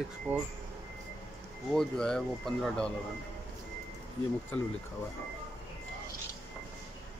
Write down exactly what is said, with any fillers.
Six four वो जो है वो पंद्रह डॉलर है, ये मुख्तलिफ लिखा हुआ है।